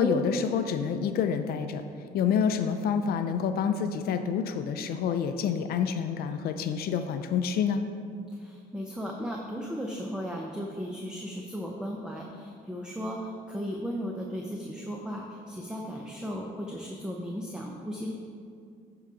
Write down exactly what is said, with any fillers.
有的时候只能一个人待着，有没有什么方法能够帮自己在独处的时候也建立安全感和情绪的缓冲区呢？没错，那独处的时候呀，你就可以去试试自我关怀，比如说可以温柔的对自己说话，写下感受，或者是做冥想、呼吸